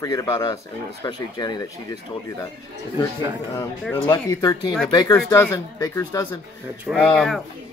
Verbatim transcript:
forget about us, and especially Jenny, that she just told you that. The, thirteen, um, the lucky thirteen, lucky the baker's thirteen. dozen. Baker's dozen. That's right. Um,